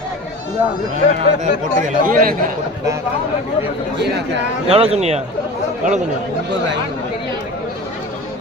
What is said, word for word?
எவ்வளோ சொன்னியா எவ்வளோ சொன்னியா